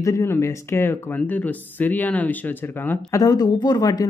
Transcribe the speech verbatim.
இதுலயும் நம்ம எஸ்கேக்கு வந்து ஒரு சரியான விஷயம் வச்சிருக்காங்க. அதாவது ஒவ்வொரு வாட்டியும்